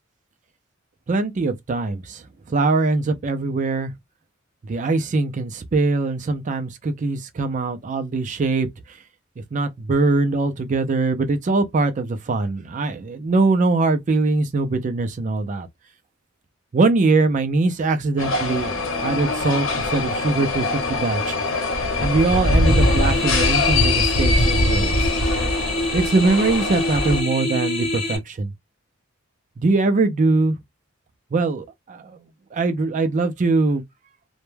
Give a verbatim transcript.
Plenty of times. Flour ends up everywhere, the icing can spill, and sometimes cookies come out oddly shaped, if not burned altogether, but it's all part of the fun. I no no hard feelings, no bitterness and all that. One year my niece accidentally added salt instead of sugar to a cookie batch, and we all ended up laughing and eating the mistakes anyways. It's the memories that matter more than the perfection. Do you ever do well? Uh, I'd I'd love to